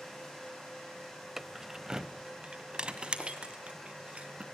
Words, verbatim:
(no speech)